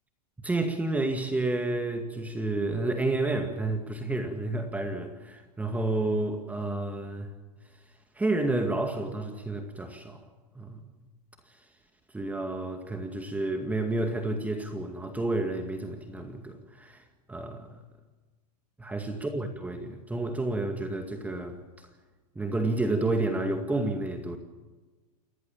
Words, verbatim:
最近听了一些，就是他是 A M M，但是不是黑人，是一个白人。然后呃，黑人的饶舌我倒是听的比较少，嗯，主要可能就是没有没有太多接触，然后周围人也没怎么听他们的歌，呃，还是中文多一点。中文中文我觉得这个能够理解的多一点啦，有共鸣的也多。